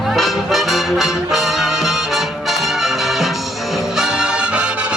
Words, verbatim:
(no speech)